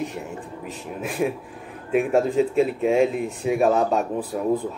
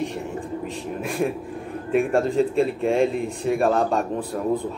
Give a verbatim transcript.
Gente, o bichinho, né? Tem que estar do jeito que ele quer, ele chega lá, bagunça, usa o